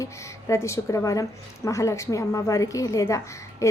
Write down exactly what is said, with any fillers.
ప్రతి శుక్రవారం మహాలక్ష్మి అమ్మవారికి లేదా